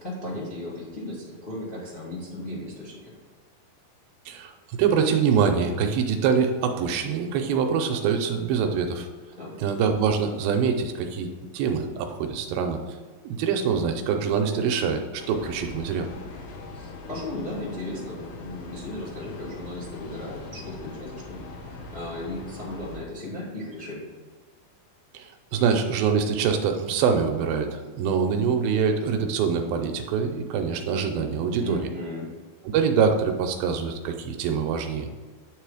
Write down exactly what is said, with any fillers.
Как понять ее объективность, кроме как сравнить с другими источниками? Ты обрати внимание, какие детали опущены, какие вопросы остаются без ответов. Да. Иногда важно заметить, какие темы обходит сторона. Интересно узнать, как журналисты решают, что включить в материал. Пожалуй, да, интересно. Если расскажи, как журналисты выбирают, что включать, что нет. А, и самое главное, это всегда их решение. Знаешь, журналисты часто сами выбирают, но на него влияет редакционная политика и, конечно, ожидания аудитории. Mm-hmm. Когда редакторы подсказывают, какие темы важнее.